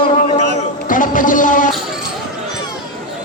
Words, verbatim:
కడప జిల్లా